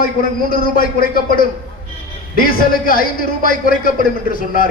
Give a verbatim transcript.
மூன்று ரூபாய் குறைக்கப்படும், டீசலுக்கு ஐந்து ரூபாய் குறைக்கப்படும் என்று சொன்னார்.